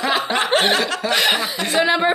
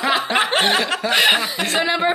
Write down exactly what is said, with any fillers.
So number